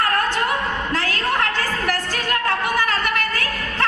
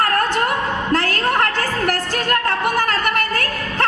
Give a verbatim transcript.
ఆ రోజు నా ఈగో హర్ట్ చేసిన వెస్టేజ్ లో డబ్బు ఉందని అర్థమైంది.